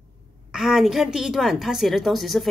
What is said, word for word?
啊，你看第一段他写的东西是非